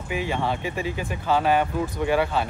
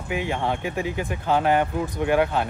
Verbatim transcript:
पे यहाँ के तरीके से खाना है, फ्रूट्स वगैरह खाने